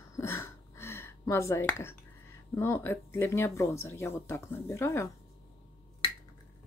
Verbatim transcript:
мозаика. Но это для меня бронзер. Я вот так набираю.